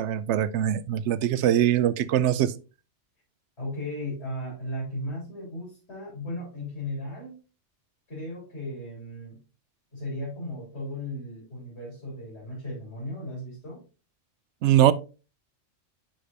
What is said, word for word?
A ver, para que me me platiques ahí lo que conoces. Okey, ah, la que más me gusta, bueno, en general, creo que, mm, sería como todo el universo de La noche del demonio, ¿la has visto? No.